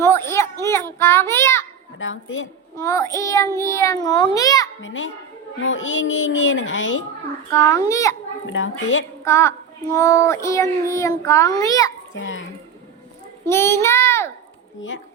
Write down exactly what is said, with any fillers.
Ngộ yên nghiêng có nghĩa. Bắt đầu tiếp. Ngộ yên nghiêng ngộ nghĩa. Mày nè. Ngộ yên nghiêng nghiêng đừng ấy. Có nghĩa. Bắt đầu tiếp. Có. Ngộ yên nghiêng có nghĩa. Chà. Nghi ngờ. Tiếp.